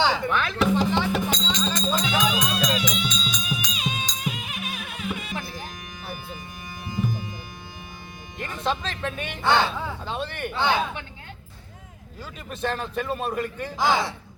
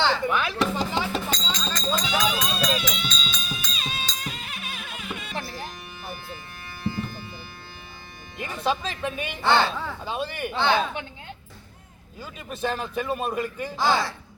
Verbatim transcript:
subscribe பண்ணி அதாவது YouTube channel செல்வம் அவர்களுக்கு